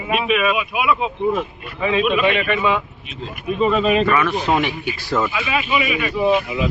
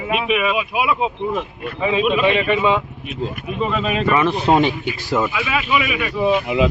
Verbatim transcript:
ત્રણસો ને એકસઠ